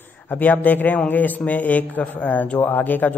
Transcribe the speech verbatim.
अभी आप देख रहे होंगे इसमें एक जो आगे का जो